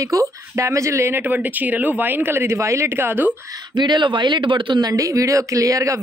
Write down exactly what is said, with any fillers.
మీకు డ్యామేజ్ లేనటువంటి చీరలు వైన్ కలర్, ఇది వైలెట్ కాదు, వీడియోలో వైలెట్ పడుతుందండి, వీడియో క్లియర్గా